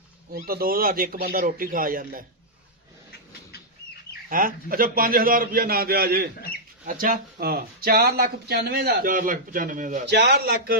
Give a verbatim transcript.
ਹੁਣ ਤਾਂ ਦੋ ਹਜ਼ਾਰ 'ਚ ਇੱਕ ਬੰਦਾ ਰੋਟੀ ਖਾ ਜਾਂਦਾ ਹੈ। ਅੱਛਾ ਪੰਜ ਹਜ਼ਾਰ ਰੁਪਇਆ ਨਾ ਦਿਆ ਜੇ। ਅੱਛਾ ਹਾਂ ਚਾਰ ਲੱਖ ਪਚਾਨਵੇਂ ਦਾ ਚਾਰ ਲੱਖ ਪਚਾਨਵੇਂ ਦਾ ਚਾਰ ਲੱਖ